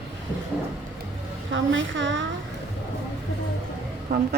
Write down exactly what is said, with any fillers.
พร้อมไหมคะพร้อม